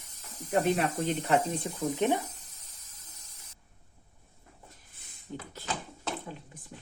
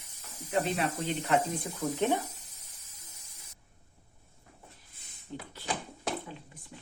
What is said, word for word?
अभी मैं आपको ये दिखाती हूँ इसे खोल के ना। ये देखिए, चलो इसमें